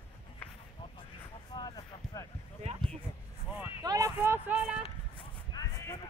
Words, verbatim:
Sola, po, sola.